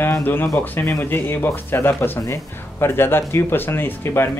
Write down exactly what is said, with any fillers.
दोनों बॉक्स में मुझे ये बॉक्स ज़्यादा पसंद है और ज़्यादा क्यों पसंद है इसके बारे में